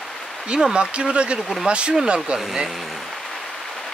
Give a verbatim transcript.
今真っ黄色だけどこれ真っ白になるからね。